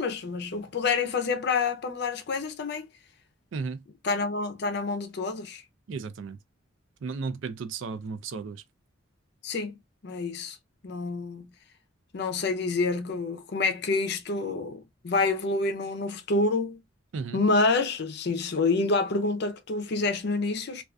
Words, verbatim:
mas, mas o que puderem fazer para, para mudar as coisas também Uhum. está na mão, está na mão de todos. Exatamente. Não, não depende tudo só de uma pessoa ou duas. Sim, é isso. Não, não sei dizer co- como é que isto vai evoluir no, no futuro, Uhum. mas sim, se- indo à pergunta que tu fizeste no início,